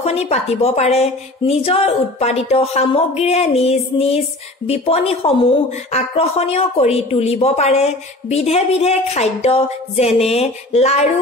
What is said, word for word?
খনি পাতিব পাৰে নিজৰ উৎপাদিত সামগ্ৰীৰে নিজ নিজ বিপণীসমূহ আকৰ্ষণীয় কৰি তুলিব পাৰে বিধে বিধে খাদ্য যেনে লাৰু